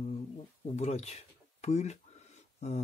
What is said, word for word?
убрать пыль,